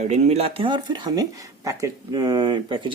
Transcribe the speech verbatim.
iodine मिलाते हैं और फिर हमें पैकेज पैकेज